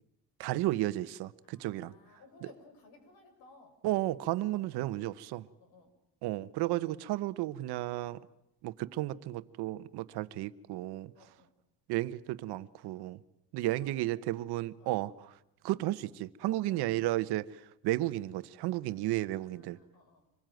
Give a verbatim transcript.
다리로 이어져 있어. 그쪽이랑. 어, 근데 네. 그 가기 편하겠다. 어, 가는 거는 전혀 문제 없어. 어, 어. 어, 그래가지고 차로도 그냥 뭐 교통 같은 것도 뭐 잘 돼 있고 어, 여행객들도 많고. 근데 여행객이 이제 대부분 어 그것도 할 수 있지. 한국인이 아니라 이제 외국인인 거지. 한국인 이외의 외국인들. 어, 어.